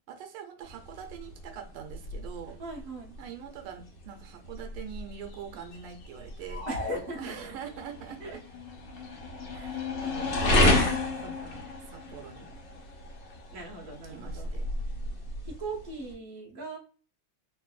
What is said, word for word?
私は本当函館に行きたかったんですけど、はいはい、妹がなんか函館に魅力を感じないって言われて札幌になるほど来まして、飛行機が